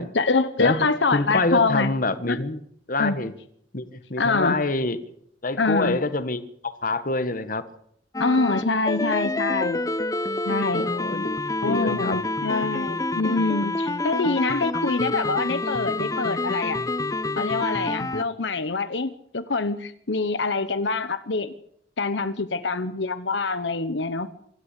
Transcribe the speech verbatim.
แล้วแล้วแล้แล้ววปลาสอดคุณปลาฝ้ายก็ทองอ่ะทำแบบมีทั้งไร่อ่ามีมีอ่ทั้งไร่าไร่อ่กล้วยแล้วก็าจะมีเอาคาร์ฟด้วยใช่ไหมครับอ๋อใช่ใช่ใช่ใช่โอ้ดีโอ้ดีเลยครับใช่อืมก็ดีนะได้คุยได้แบบว่าได้เปิดได้เปิดอะไรอ่ะเขาเรียกว่าอะไรอ่ะโลกใหม่ว่าเอ๊ะทุกคนมีอะไรกันบ้างอัปเดตการทำกิจกรรมยามว่างอะไรอย่างเงี้ยเนาะ